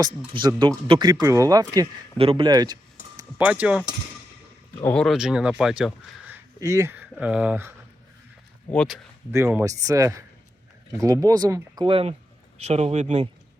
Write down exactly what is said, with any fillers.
Вже докріпили лавки, доробляють патіо, огородження на патіо. І е, от дивимось, це глобозум клен шаровидний,